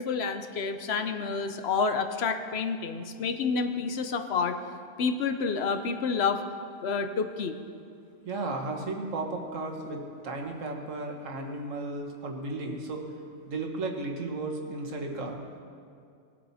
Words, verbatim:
Beautiful landscapes, animals, or abstract paintings, making them pieces of art people to uh, people love uh, to keep. Yeah, I have seen pop-up cards with tiny paper, animals, or buildings. So they look like little worlds inside a card.